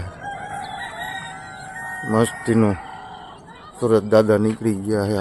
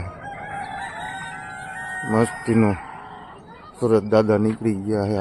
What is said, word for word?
મસ્તીનું સુરત દાદા નીકળી ગયા છે.